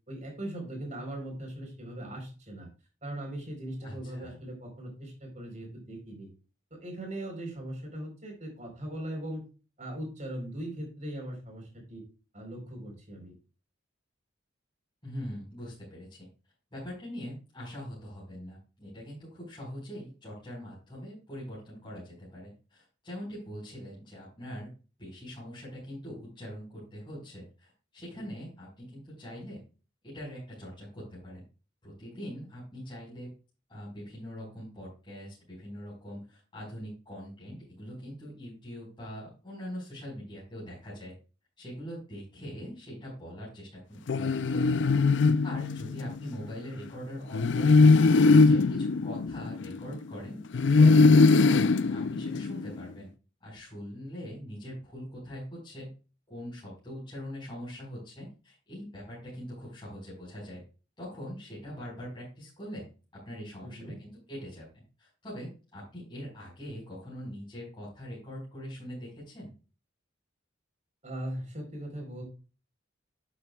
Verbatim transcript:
ওই একই শব্দ কিন্তু আমার মধ্যে আসলে সেভাবে আসছে না। কারণ আমি সেই জিনিসটাকে ওইভাবে আচ্ছা। আসলে কখনো চেষ্টা করে যেহেতু দেখিনি। তো এখানেও যে সমস্যাটা হচ্ছে যে কথা বলা এবং আ উচ্চারণ দুই ক্ষেত্রেই আমার সমস্যাটি আ লক্ষ্য করছি আমি। হুম, বুঝতে পেরেছি। ব্যাপারটা নিয়ে আশাহত হবেন না। এটা কিন্তু খুব সহজেই চর্চার মাধ্যমে পরিবর্তন করা যেতে পারে। যেমনটি বলছিলেন যে আপনার বেশি সমস্যাটা কিন্তু উচ্চারণ করতে হচ্ছে। সেখানে আপনি কিন্তু চাইলে এটার একটা চর্চা করতে পারেন। প্রতিদিন আপনি চাইলে আ বিভিন্ন রকম পডকাস্ট, বিভিন্ন রকম আধুনিক কনটেন্ট এগুলো কিন্তু YouTube বা অন্যান্য সোশ্যাল মিডিয়াতেও দেখা যায়। সেগুলো দেখে সেটা বলার চেষ্টা কিন্তু করতে পারেন। আর যদি আপনি মোবাইলে রেকর্ডার অন করে নিজের কিছু কথা রেকর্ড করেন, পরবর্তীতে আপনি সেটা শুনতে পারবেন। আর শুনলে নিজের ভুল কোথায় হচ্ছে, কোন শব্দ উচ্চারণে সমস্যা হচ্ছে, এই ব্যাপারটা কিন্তু খুব সহজে বোঝা যায়। তখন সেটা বারবার প্র্যাকটিস করলে আপনার এই হু, হু। সমস্যাটা কিন্তু কেটে যাবে। তবে আপনি এর আগে কখনো নিজের কথা রেকর্ড করে শুনে দেখেছেন? আ সত্যি কথা বল